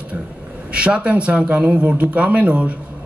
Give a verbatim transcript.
Շատ եմ ցանկանում, որ դուք ամեն օր